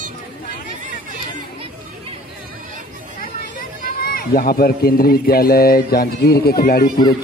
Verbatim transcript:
यहाँ पर केंद्रीय विद्यालय जांजगीर के खिलाड़ी पूरे